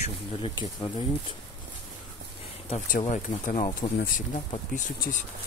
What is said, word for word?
Еще вдалеке продают. Ставьте лайк на канал «Твой навсегда», подписывайтесь.